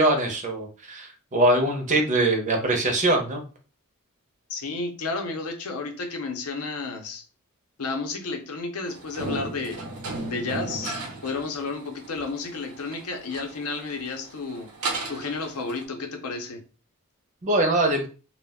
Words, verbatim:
o, o algún tip de, de apreciación, ¿no? Sí, claro, amigo. De hecho, ahorita que mencionas la música electrónica, después de hablar de, de jazz, podríamos hablar un poquito de la música electrónica y al final me dirías tu, tu género favorito. ¿Qué te parece? Bueno, dale.